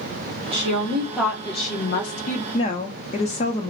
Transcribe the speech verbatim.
She only thought that she must be... No, it is seldom